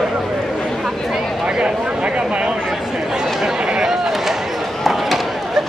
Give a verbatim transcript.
I got, I got my own instinct.